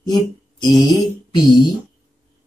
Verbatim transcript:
if A, P